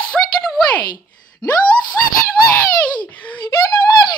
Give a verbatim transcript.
freaking way! No freaking way! You know what?